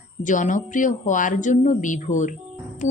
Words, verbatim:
জনপ্রিয় হওয়ার জন্য বিভোর।